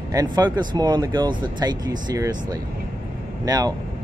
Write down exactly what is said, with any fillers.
and focus more on the girls that take you seriously. Now,